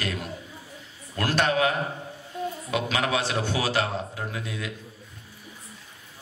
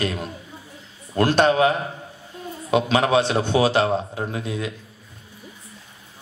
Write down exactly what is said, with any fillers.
ఏమో ఉంటావా మన భాషలో పోతావా రెండు నీదే.